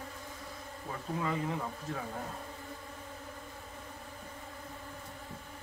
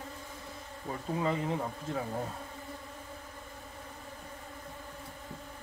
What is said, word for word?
월동나기는 나쁘질 않아요.